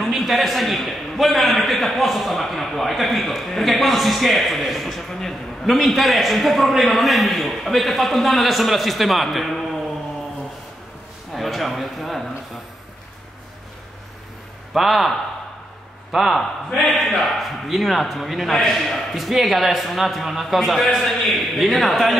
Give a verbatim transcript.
Non mi interessa niente. Voi me la mettete a posto sta macchina qua, hai capito? Perché qua non si scherza adesso. Non mi interessa, il tuo problema non è il mio. Avete fatto un danno, adesso me la sistemate. Eh, facciamo, non lo so. Pa! Pa! Smettila! Vieni un attimo, vieni un attimo. Smettila. Ti spiega adesso un attimo una cosa. Non mi interessa niente. Vieni un attimo.